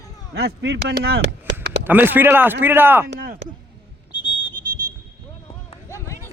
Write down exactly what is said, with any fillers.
நான் ஸ்பீட் பண்ணா நம்ம ஸ்பீடடா ஸ்பீடடா